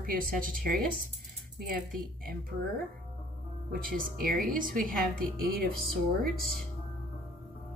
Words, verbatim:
Sagittarius. We have the Emperor, which is Aries. We have the Eight of Swords,